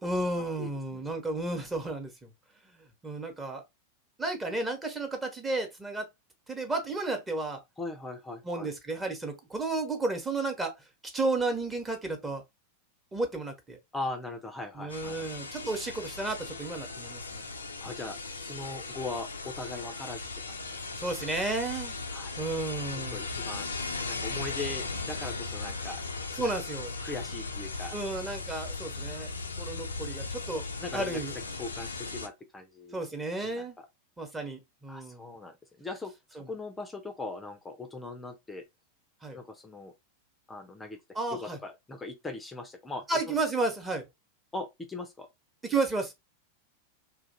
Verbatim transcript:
うーん、なんか、うーん、そうなんですよ。うん、なんか、何かね、何かしらの形で繋がってればと今になってははいはいはいはい。思うんですけど、やはりその、こ子供心にそんななんか貴重な人間関係だとは思ってもなくて。ああ、なるほど、はいはういはい。ーん、ちょっと惜しいことしたなとちょっと今になって思いますね。あ、じゃあ、その後はお互い分からずって感じですかね。そうですね。あ、うじゃあ、ほんとーん。一番、なんか思い出だからこそなんかそうなんすよ。悔しいっていうかうん、なんか、そうですね、心残りがちょっとなんかある連絡先交換しとけばって感じそうですですね、なんね。か。まさに、うあ、ん。そうなんですね。じゃあ、そそこそうなんの場所とかはなんか大人んなって、はい。なんかその、あの投げてたああ、はい。広場とか、なんか行ったりしましたか？まあ、あ、行きそこます行きます。はい。あ、行きますか？行きます行きます。